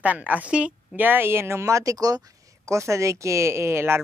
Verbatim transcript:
están así, ya, y en neumáticos, cosa de que eh, la